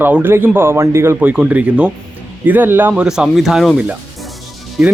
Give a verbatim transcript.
റൗണ്ടിലേക്കും വണ്ടികൾ പോയിക്കൊണ്ടിരിക്കുന്നു. ഇതെല്ലാം ഒരു സംവിധാനവുമില്ല.